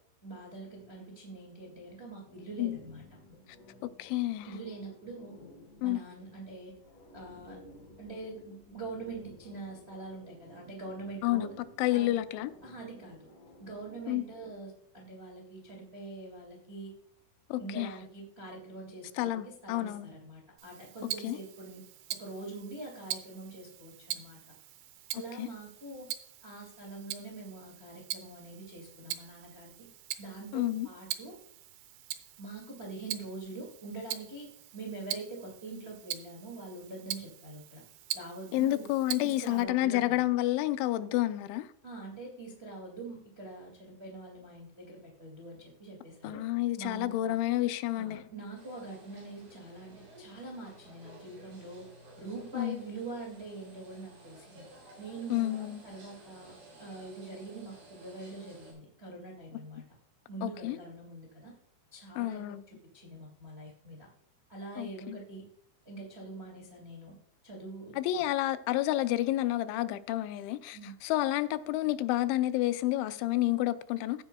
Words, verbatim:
బాధలకి అనిపించింది ఏంటి అంటే గనక మాకు ఇల్లు హ్మ్. లేదనమాట. ఓకే. ఇల్లు లేనప్పుడు మా హ్మ్. నాన్న అంటే ఆహ్, అంటే గవర్నమెంట్ ఇచ్చిన స్థలాలుంటాయి కదా! అంటే గవర్నమెంట్ అవును. రోడ్ పక్కా ఆహ్, ఇల్లులట్లా? అహా! అది కాదు. హ్మ్. గవర్నమెంట్ అంటే వాళ్ళకి చనిపోయే వాళ్ళకి ఓకే. ఉండడానికి, కార్యక్రమం స్థలం. చేసుకోవడానికి స్థలం అవునవును. ఇస్తారనమాట. ఆ టై కొంచెం ఓకే. సేపు కొన్ని ఒక రోజు ఉండి ఆ కార్యక్రమం చేసుకోవచ్చనమాట. అలా ఓకే. మాకు ఆ స్థలంలోనే మేము ఆ కార్యక్రమం అనేది చేసుకున్నాం మా నాన్నగారిది. దాంతో హ్మ్. పాటు మాకు పదిహేను రోజులు ఉండడానికి మేమెవరైతే కొత్త ఇంట్లోకి వెళ్ళామో వాళ్ళు ఉండొద్దని చెప్పారక్కడ. రావద్దు, ఎందుకు? అంటే ఈ సంఘటన తీసుకురావద్దు అని. జరగడం వల్ల ఇంకా వద్దు అన్నారా? ఆ! అంటే తీసుకురావద్దు. ఇక్కడ చనిపోయిన వాళ్ళని మా ఇంటి దగ్గర పెట్టొద్దు అని చెప్పి అబ్బా! చెప్పేసారు. ఇది మా చాలా ఘోరమైన ఆ! విషయమండి. నాకు ఆ ఘటన అనేది చాలా అంటే చాలా మార్చింది నా జీవితంలో. రూపాయి హ్మ్. విలువ అంటే ఏంటో గూడా నాకు తెలిసింది. నేను హ్మ్. తర్వాత ఆహ్, ఇది జరిగింది మాకు ఫిబ్రవరిలో జరిగింది. కరోనా టైమ్ అనమాట. ముందు ఓకే. కదా! కరోనా ముందు కదా! ఆ! చాలా ఎఫెక్ట్ చూపిచ్చింది మాకు మా లైఫ్ మీద. అలా ఏదో ఓకే. ఒకటి ఇంక చదువు మానేసాను నేను. చదువు అది ఆహ్, అలా ఆ రోజు అలా జరిగిందన్నావు గదా! ఆ ఘట్టం అనేది. హ్మ్. సో, అలాంటప్పుడు నీకు బాధ అనేది వేసింది వాస్తవమే. నేను కూడా ఒప్పుకుంటాను.